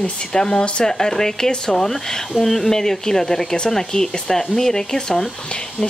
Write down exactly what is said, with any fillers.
Necesitamos requesón, un medio kilo de requesón. Aquí está mi requesón.